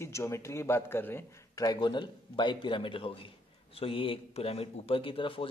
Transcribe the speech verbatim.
इस ज्योमेट्री की बात कर रहे हैं ट्राइगोनल बाई पिरामिडल होगी। सो so, ये एक पिरामिड ऊपर की तरफ हो